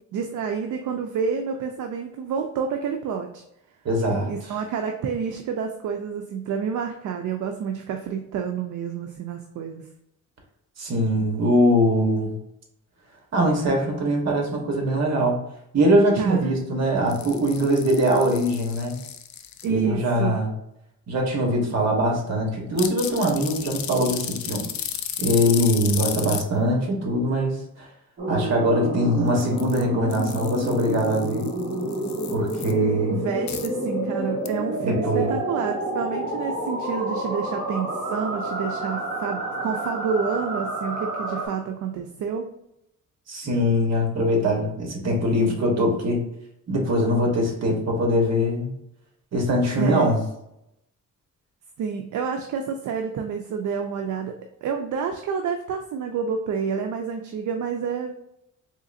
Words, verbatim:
distraída e quando vê, meu pensamento voltou para aquele plot. Exato. Isso é uma característica das coisas, assim, para me marcar. Eu gosto muito de ficar fritando mesmo, assim, nas coisas. Sim, o... Ah, o Inception também me parece uma coisa bem legal. E ele eu já tinha Cara, visto, né? a- o o inglês dele é a Origem, né? Ele eu isso. já, já tinha ouvido falar bastante. Inclusive eu tenho um amigo que já me falou desse filme. Ele gosta bastante e tudo, mas acho que agora que tem uma segunda recomendação, eu vou ser obrigado a ver. Porque Investe, assim, cara, é um é filme bom. espetacular, principalmente nesse sentido de te deixar pensando, te deixar fa- confabulando, assim, o que que de fato aconteceu. Sim, aproveitar esse tempo livre que eu tô, porque depois eu não vou ter esse tempo para poder ver esse tanto de filme, É, não. sim, eu acho que essa série também, se eu der uma olhada, eu acho que ela deve estar assim na Globoplay, ela é mais antiga, mas é